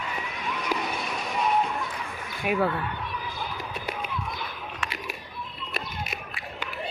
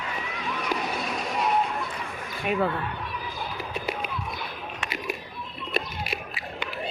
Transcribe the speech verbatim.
हे बघा